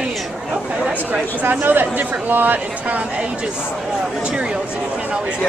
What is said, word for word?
Okay, that's great, because I know that different lot and time ages uh, materials, and you can't always